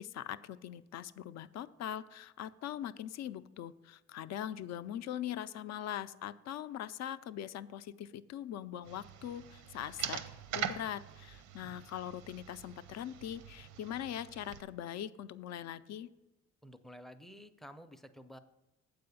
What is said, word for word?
saat rutinitas berubah total atau makin sibuk tuh. Kadang juga muncul nih rasa malas atau merasa kebiasaan positif itu buang-buang waktu saat stres itu berat. Nah, kalau rutinitas sempat terhenti, gimana ya cara terbaik untuk mulai lagi? Untuk mulai lagi, kamu bisa coba